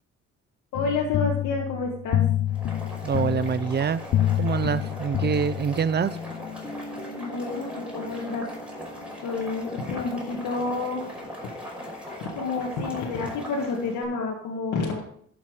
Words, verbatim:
Hola Sebastián, ¿cómo estás? Hola María, ¿cómo andas? ¿En qué, en qué andas? Bien, ¿cómo andas? Estoy, estoy un poquito como sin ideas y por eso te llamaba, como